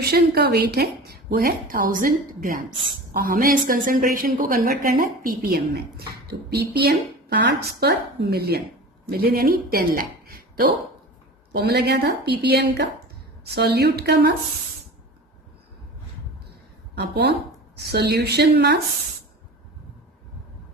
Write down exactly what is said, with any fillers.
Concentration का wait है वो है थाउजेंड ग्राम्स और हमें इस कंसंट्रेशन को कन्वर्ट करना है पीपीएम में। तो पीपीएम पार्ट्स पर मिलियन, मिलियन यानी टेन लाख। तो फॉर्मूला क्या था पीपीएम का, सॉल्यूट का मास अपॉन सॉल्यूशन मास